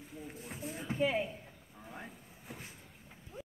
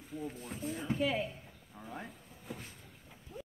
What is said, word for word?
floorboard here. Okay. All right.